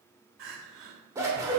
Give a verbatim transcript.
(no speech)